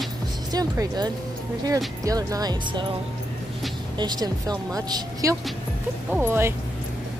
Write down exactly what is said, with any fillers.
She's doing pretty good. We were here the other night, so I just didn't film much. Heel, good boy.